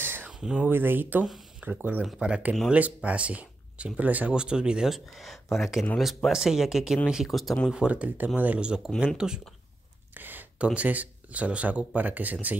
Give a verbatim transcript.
un nuevo videito. Recuerden, para que no les pase, siempre les hago estos videos para que no les pase, ya que aquí en México está muy fuerte el tema de los documentos. Entonces se los hago para que se enseñen.